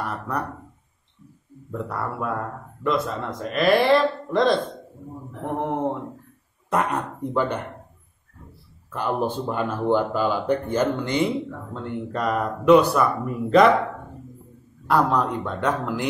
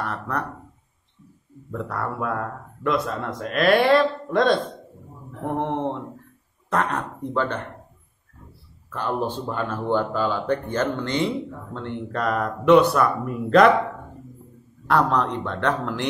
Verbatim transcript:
taatna bertambah, dosana seep leres. Mohon taat ibadah ka Allah Subhanahu wa taala teh kian mening meningkat, dosa minggat, amal ibadah mening